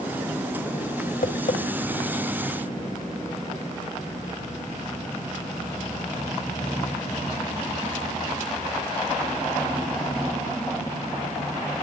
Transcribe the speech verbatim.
(no speech)